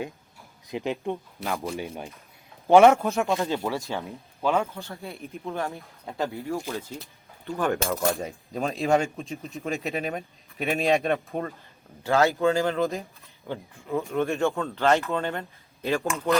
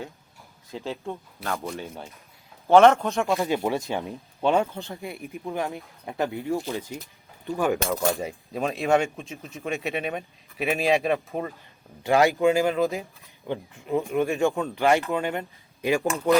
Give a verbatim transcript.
সেটা একটু না বললেই নয়। কলার খোসার কথা যে বলেছি আমি, কলার খোসাকে ইতিপূর্বে আমি একটা ভিডিও করেছি দুভাবে ব্যবহার করা যায়। যেমন এভাবে কুচি কুচি করে কেটে নেবেন, কেটে নিয়ে একটা ফুল ড্রাই করে নেবেন রোদে। এবার রোদে যখন ড্রাই করে নেবেন এরকম করে